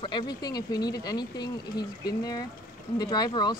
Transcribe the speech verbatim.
For everything, if we needed anything, he's been there. And the driver also